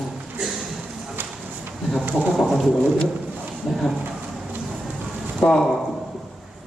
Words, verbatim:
นะครับเขาก็ตอบมาถูกแล้วเยอะนะครับก็